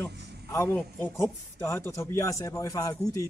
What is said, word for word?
Aber pro Kopf, da hat der Tobias eben einfach eine gute Idee.